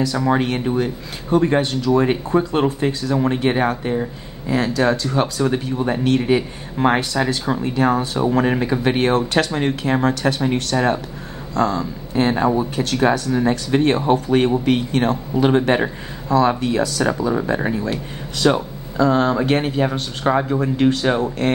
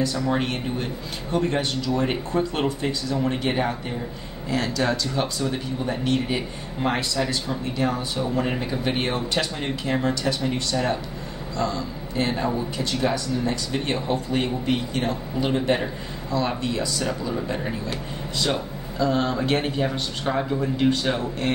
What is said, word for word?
I'm already into it. Hope you guys enjoyed it. Quick little fixes I want to get out there and uh, to help some of the people that needed it. My site is currently down, so I wanted to make a video, test my new camera, test my new setup, um, and I will catch you guys in the next video. Hopefully it will be, you know, a little bit better. I'll have the uh, setup a little bit better anyway. So um, again, if you haven't subscribed, go ahead and do so. And